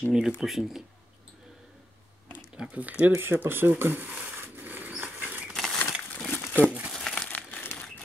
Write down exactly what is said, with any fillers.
Милипусенький. Так, следующая посылка. Тоже